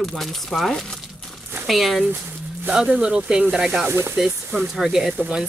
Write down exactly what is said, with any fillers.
one spot. And the other little thing that I got with this from Target at the one